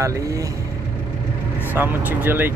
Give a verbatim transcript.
Ali, só motivo de alegria.